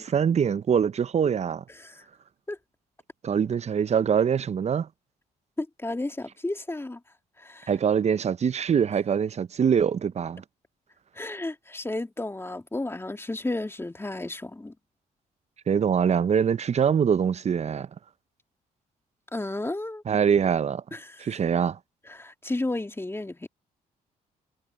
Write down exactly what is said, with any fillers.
三点过了之后呀，搞了一顿小夜宵，搞了点什么呢？搞点小披萨。还搞了点小鸡翅，还搞点小鸡柳，对吧？谁懂啊？不过晚上吃确实太爽了。谁懂啊？两个人能吃这么多东西，嗯，太厉害了。是谁呀？其实我以前一个人就可以。